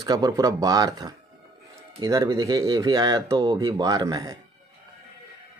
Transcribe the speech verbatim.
उसका ऊपर पूरा बार था। इधर भी देखिए ए भी आया तो वो भी बार में है।